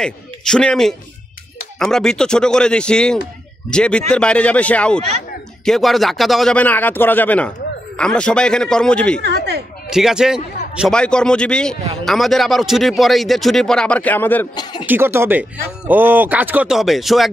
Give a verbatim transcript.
শুনি আমি আমরা বৃত্ত ছোট করে দিছি, যে বৃত্তের বাইরে যাবে সে আউট। কেউ কারো ধাক্কা দেওয়া যাবে না, আঘাত করা যাবে না। আমরা সবাই এখানে কর্মজীবী, ঠিক আছে? সবাই কর্মজীবী। আমাদের আবার ছুটির পরে, ঈদের ছুটির পরে আবার আমাদের কি করতে হবে? ও কাজ করতে হবে। সো